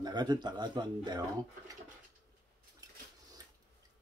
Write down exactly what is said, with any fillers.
내가 좀 따가줘왔는데요.